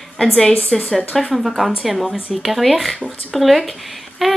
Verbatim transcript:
En zij is dus uh, terug van vakantie en morgen zie ik haar weer. Wordt super leuk.